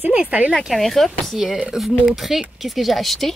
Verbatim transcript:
d'essayer d'installer la caméra puis euh, vous montrer qu'est-ce que j'ai acheté.